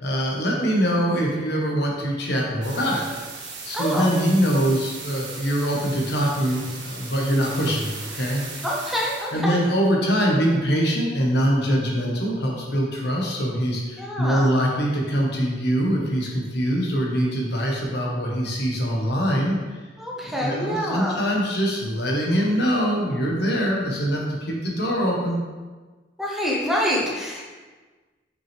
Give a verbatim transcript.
Uh, let me know if you ever want to chat more about it. So then Oh, he knows uh, you're open to talking, but you're not pushing him, okay? okay, And okay. then over time, being patient and non judgmental helps build trust. So he's more Yeah. likely to come to you if he's confused or needs advice about what he sees online. You Okay, know, yeah. sometimes just letting him know you're there is enough to keep the door open. Right, right.